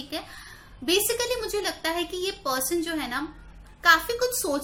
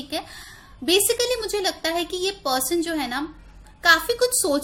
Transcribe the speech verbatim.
ठीक है। बेसिकली मुझे लगता है कि ये पर्सन जो है ना काफी कुछ सोच